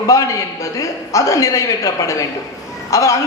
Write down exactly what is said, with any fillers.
குர்பானி என்பது அது நிறைவேற்றப்பட வேண்டும். அவர்